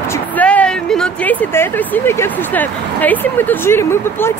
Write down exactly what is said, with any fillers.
За минут десять до этого сильно обсуждаем. А если бы мы тут жили, мы бы платили